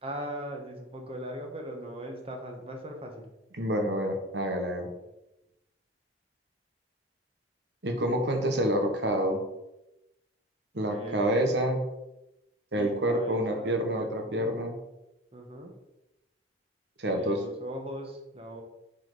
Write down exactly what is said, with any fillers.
Ah, sí, es un poco largo, pero no, está fácil, va a estar fácil. Bueno, bueno, hágale, hágale. ¿Y cómo cuentas el ahorcado? La Eh, cabeza, el sí, cuerpo, una cabeza, pierna, otra pierna, o ajá, sea, eh, dos. los ojos, la boca.